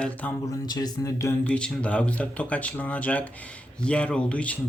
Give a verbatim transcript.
Tamburun içerisinde döndüğü için daha güzel tokaçlanacak yer olduğu için